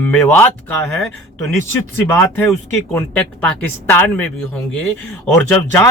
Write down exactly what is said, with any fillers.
मेवात का है तो निश्चित सी बात है उसके कॉन्टेक्ट पाकिस्तान में भी होंगे। और जब जांच